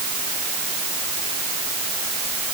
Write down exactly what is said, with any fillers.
(no speech)